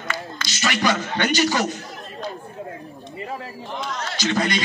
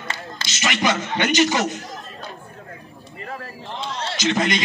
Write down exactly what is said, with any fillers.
strike पर रंजीत को चलिए पहले